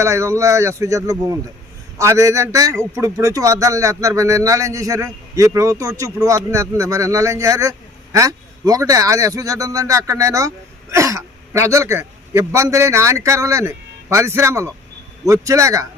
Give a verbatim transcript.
ఐదు వందల ఎస్విజెడ్లో భూమి ఉంది. అదేంటంటే ఇప్పుడు ఇప్పుడు వచ్చి వాగ్దానాలు చేస్తున్నారు. మరి ఎన్నాళ్ళు ఏం చేశారు? ఈ ప్రభుత్వం వచ్చి ఇప్పుడు వాగ్దానం చేస్తుంది. మరి ఎన్నాళ్ళు ఏం చేశారు? ఒకటే అది ఎస్విజెడ్ ఉందంటే అక్కడ నేను ప్రజలకి ఇబ్బంది లేని హానికరం లేని పరిశ్రమలు వచ్చేలాగా